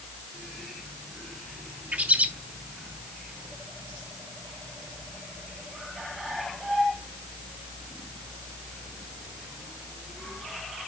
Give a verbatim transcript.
(no speech)